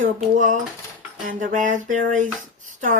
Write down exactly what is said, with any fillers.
to a boil, and the raspberries start